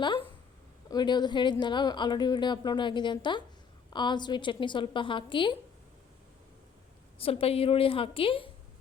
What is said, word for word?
ವಿಡಿಯೋದು ಹೇಳಿದ್ನಲ್ಲ already video upload ಆಗಿದೆ ಅಂತ. ಆ ಸ್ವೀಟ್ ಚಟ್ನಿ ಸ್ವಲ್ಪ ಹಾಕಿ, ಸ್ವಲ್ಪ ಈರುಳ್ಳಿ ಹಾಕಿ